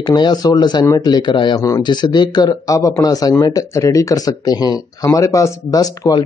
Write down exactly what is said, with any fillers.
एक नया solved assignment लेकर आया हूं, जिसे देखकर आप अपना असाइनमेंट रेडी कर सकते हैं। हमारे पास बेस्ट क्वालिटी